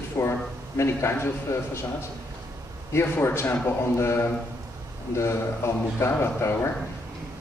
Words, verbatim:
for many kinds of uh, facades. Here, for example, on the, on the Al-Muqara Tower,